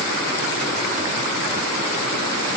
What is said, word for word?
(no speech)